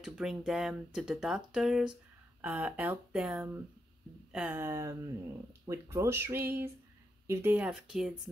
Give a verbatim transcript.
to bring them to the doctors, uh, help them um, with groceries. If they have kids,